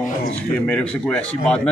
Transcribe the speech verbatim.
ये मेरे से कोई ऐसी बात